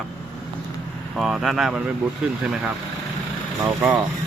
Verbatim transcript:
พอด้านหน้ามันไม่บูทขึ้นใช่ไหมครับเราก็